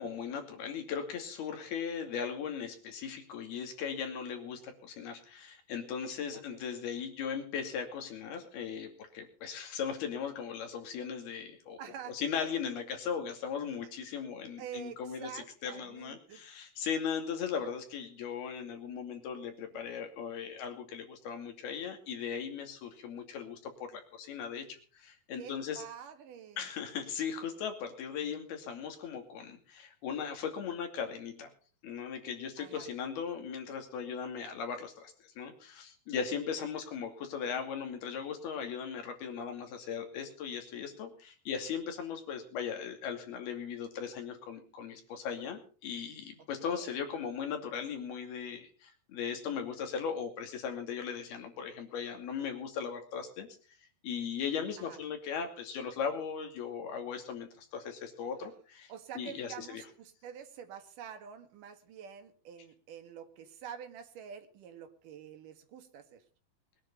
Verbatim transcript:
O muy natural, y creo que surge de algo en específico, y es que a ella no le gusta cocinar. Entonces, Okey. desde ahí yo empecé a cocinar, eh, porque, pues, solo teníamos como las opciones de o o Ajá, cocina claro. alguien en la casa o gastamos muchísimo en en comidas externas, ¿no? Exactamente. Sí, no, entonces la verdad es que yo en algún momento le preparé, o eh, algo que le gustaba mucho a ella, y de ahí me surgió mucho el gusto por la cocina, de hecho. ¡Qué Entonces padre! sí, justo a partir de ahí empezamos como con una fue como una cadenita, ¿no? De que yo estoy Ajá. cocinando mientras tú ayúdame a lavar los trastes, ¿no? Y así empezamos como justo de: "Ah, bueno, mientras yo hago esto, ayúdame rápido nada más a hacer esto, y esto, y esto". Y así empezamos, pues, vaya, eh, al final he vivido tres años con con mi esposa ya, y pues todo se Okey. dio como muy natural y muy de de esto me gusta hacerlo, o precisamente yo le decía, ¿no? Por ejemplo, a ella: "No me gusta lavar trastes", y ella misma Ajá. fue la que: "Ah, pues yo los lavo, yo hago esto mientras tú haces esto otro", O sea que, y y así se dio. digamos, ustedes se basaron más bien en en lo que saben hacer y en lo que les gusta hacer.